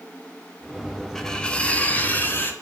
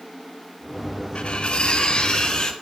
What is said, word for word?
(no speech)